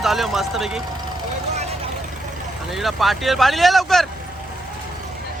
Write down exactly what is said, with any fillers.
चालू मस्त पैकी आणि इकडे पाटी पाणी लवकर